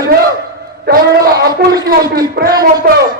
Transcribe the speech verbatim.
त्यावेळेला आपुलकी होती, प्रेम होतं.